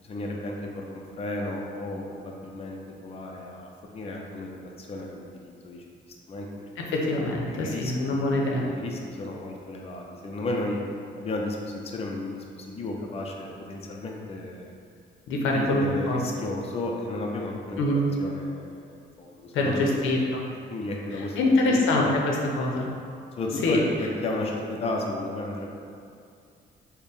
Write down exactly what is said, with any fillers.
Bisognerebbe anche porre un freno o probabilmente provare a fornire anche un'educazione all'utilizzo di certi strumenti perché Effettivamente i sì, rischi secondo buone i idee. rischi sono molto elevati. Secondo me noi abbiamo a disposizione un dispositivo capace potenzialmente Di fare di qualunque cosa. rischioso e non abbiamo alcuna Mh-mh. educazione a fondo su Per questo. gestirlo. Quindi ecco da È questo punto di vista interessante questa cosa. soprattutto ecco Sì. per chi ha una certa età secondo me andrebbe